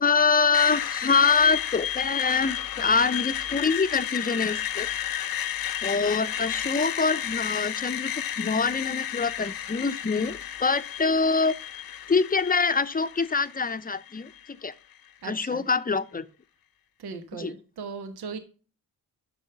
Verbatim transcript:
अ, हाँ, तो मैं यार मुझे थोड़ी-सी कन्फ्यूज़न है इसमें और अशोक और अ, चंद्रगुप्त मौर्य में मैं थोड़ा कन्फ्यूज़ हूँ, बट ठीक है, मैं अशोक के साथ जाना चाहती हूँ, ठीक है। अच्छा। अशोक आप लॉक कर दो। बिल्कुल, जी। तो जो